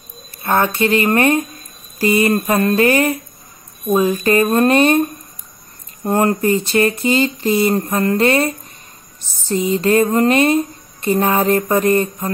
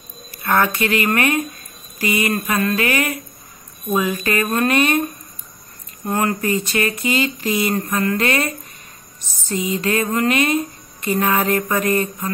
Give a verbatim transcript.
आखिरी में तीन फंदे उल्टे बुने, ऊन पीछे की तीन फंदे सीधे बुने, किनारे पर एक फंदा